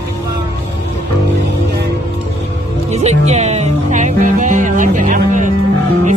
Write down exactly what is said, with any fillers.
You take your hamburger and like your apple.